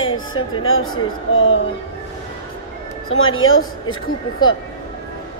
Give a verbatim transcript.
And something else is uh somebody else is Cooper Kupp.